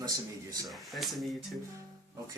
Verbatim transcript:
Nice to meet you, sir. Nice to meet you too. Okay.